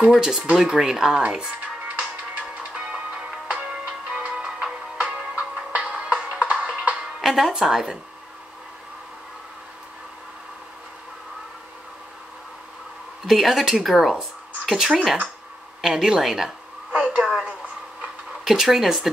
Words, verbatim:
gorgeous blue-green eyes. And that's Ivan. The other two girls, Katrina and Elena. Hey, darlings. Katrina's the